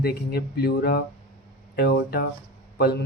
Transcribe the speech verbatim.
देखेंगे pleura, aorta, pulmonary